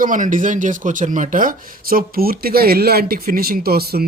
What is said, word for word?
మనం డిజైన్ చేసుకోవచ్చు అనమాట. సో పూర్తిగా ఎల్లో యాంటిక్ ఫినిషింగ్ తో వస్తుంది.